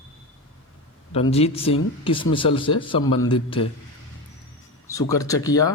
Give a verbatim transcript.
रंजीत सिंह किस मिसल से संबंधित थे? शुकरचकिया,